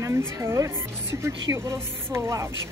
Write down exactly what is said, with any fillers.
Denim totes, super cute little slouch